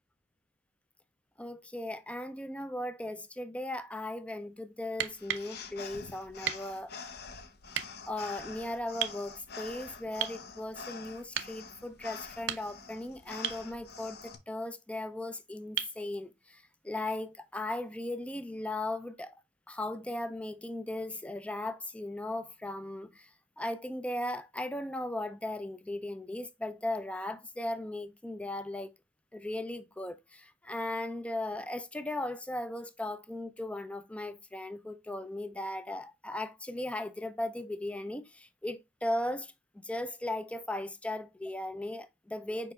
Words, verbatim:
Okay, and you know what? Yesterday I went to this new place on our uh, near our workspace where it was a new street food restaurant opening, and oh my god, the taste there was insane. Like, I really loved how they are making this wraps, you know, from I think they are I don't know what their ingredient is, but the wraps they are making they are like really good. And uh, yesterday also I was talking to one of my friend who told me that uh, actually Hyderabadi biryani, it tastes just like a five star biryani. The way